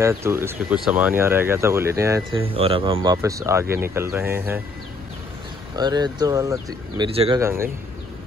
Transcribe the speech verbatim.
तो इसके कुछ सामान यहाँ रह गया था, वो लेने आए थे और अब हम वापस आगे निकल रहे हैं। अरे तो अल्लाह, मेरी जगह कहाँ गई?